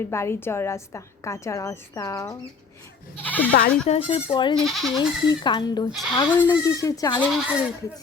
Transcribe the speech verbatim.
বাড়ির যাওয়ার রাস্তা, কাঁচা রাস্তা। তো বাড়িতে আসার পরে দেখি এই কি কাণ্ড, ছাগল নাকি সে চালের উপরে উঠেছে।